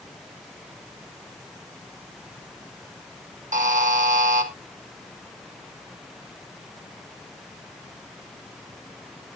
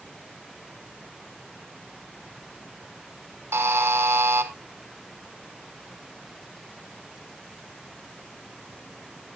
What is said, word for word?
(no speech)